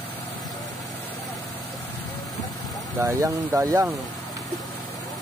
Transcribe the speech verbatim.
Dayang-dayang.